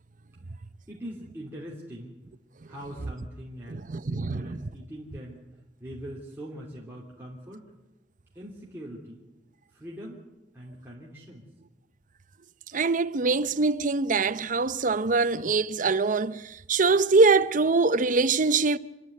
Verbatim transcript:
It is interesting how something as simple as eating can reveal so much about comfort, insecurity, freedom, and connections. And it makes me think that how someone eats alone shows their true relationship